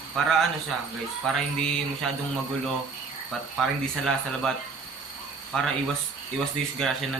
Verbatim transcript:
Para ano siya guys, para hindi masyadong magulo, para hindi sala-salabat, para iwas iwas disgrasya na